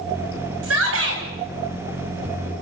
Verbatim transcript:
(no speech)